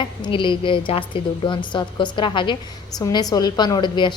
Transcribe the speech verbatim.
ಇಲ್ಲಿಗೆ ಜಾಸ್ತಿ ದುಡ್ಡು ಅನಿಸ್ತು, ಅದಕ್ಕೋಸ್ಕರ ಹಾಗೆ ಸುಮ್ಮನೆ ಸ್ವಲ್ಪ ನೋಡಿದ್ವಿ ಅಷ್ಟೇ.